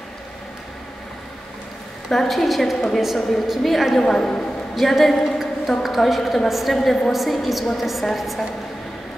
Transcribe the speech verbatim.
Babcia i dziadkowie są wielkimi aniołami. Dziadek to ktoś, kto ma srebrne włosy i złote serce.